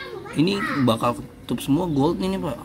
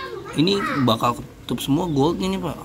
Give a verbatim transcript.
Ini bakal ketutup semua gold ini, Pak.